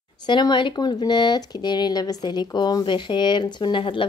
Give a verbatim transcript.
السلام عليكم البنات، كي دايرين؟ لاباس عليكم؟ بخير. نتمنى هاد لا